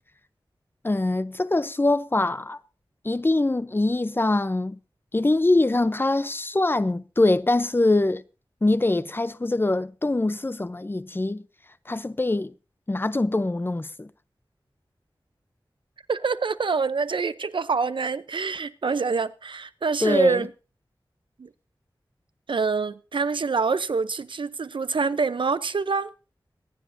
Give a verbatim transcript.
呃，这个说法一定意义上，一定意义上它算对，但是你得猜出这个动物是什么，以及它是被哪种动物弄死的。那这这个好难，让我想想，那对，是，嗯、他们是老鼠去吃自助餐被猫吃了。